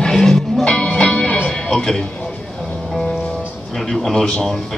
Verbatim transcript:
Okay. We're gonna do another song.